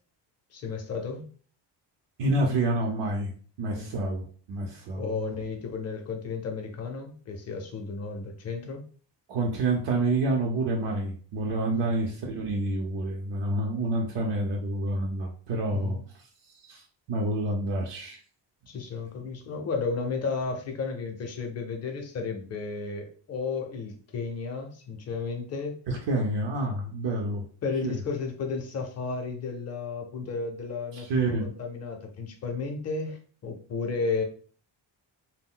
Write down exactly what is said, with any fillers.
Sei mai stato? In Africa no, mai, mai stato, mai stato. O nei, tipo nel continente americano, che sia sud, nord, centro? Continente americano pure mai, volevo andare negli Stati Uniti io pure, era una- un'altra meta che volevo andare, però mai voluto andarci. Sì, sì, non capisco. No, guarda, una meta africana che mi piacerebbe vedere sarebbe o il Kenya, sinceramente, Perché? Ah, bello, per il sì, discorso tipo del safari, della, appunto, della natura sì. incontaminata principalmente, oppure